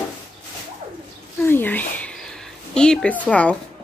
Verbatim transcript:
Ai, ai. E, pessoal,